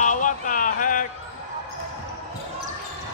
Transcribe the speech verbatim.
What the heck?